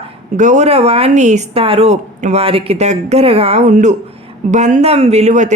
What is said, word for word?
గౌరవాన్ని ఇస్తారో వారికి దగ్గరగా ఉండు. బంధం విలువ